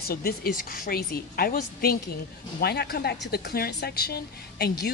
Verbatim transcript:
So this is crazy. I was thinking, why not come back to the clearance section and use